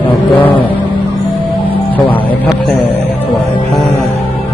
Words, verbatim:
เราก็ถวายผ้าแพรถวายผ้า